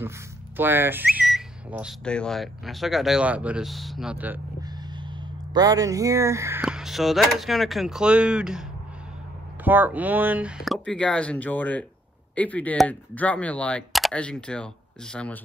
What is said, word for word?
Flash. I lost daylight. I still got daylight, but it's not that bright in here. So that is going to conclude part one. Hope you guys enjoyed it. If you did, drop me a like. As you can tell, this is so much